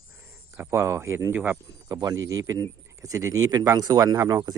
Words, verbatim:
ก็พอเห็นอยู่ครับกระบอนดีนี้เป็นเกษตรนี้เป็นบางส่วนครับเนาะ